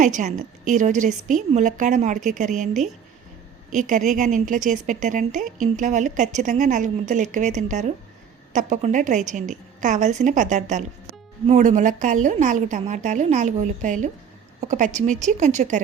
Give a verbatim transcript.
My channel ఈరోజు recipe ములక్కాడ మామిడికాయ కర్రీ అండి. ఈ కర్రీ కానీ ఇంట్లో చేసి పెట్టారంటే ఇంట్లో వాళ్ళు ఖచ్చితంగా నాలుగు ముద్దలు ఎక్కువే తింటారు. తప్పకుండా ట్రై చేయండి. కావాల్సిన పదార్థాలు: మూడు ములక్కాళ్ళు, నాలుగు టమాటాలు, నాలుగు ఉల్లిపాయలు, ఒక పచ్చిమిర్చి, కొంచెం కరివేపాకు.